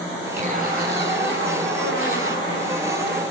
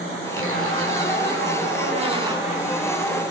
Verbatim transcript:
(no speech)